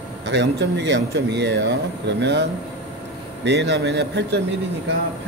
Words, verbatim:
아까 영 점 육에 영 점 이에요. 그러면 메인 화면에 팔 점 일이니까